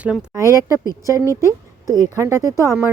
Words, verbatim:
আসলাম পায়ের একটা পিকচার নিতে। তো এখানটাতে তো আমার